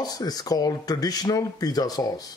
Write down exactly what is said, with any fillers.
It's called traditional pizza sauce.